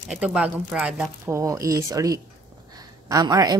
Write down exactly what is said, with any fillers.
Ito bagong product ko is um, R